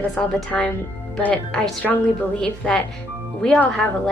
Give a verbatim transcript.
this all the time, but I strongly believe that we all have a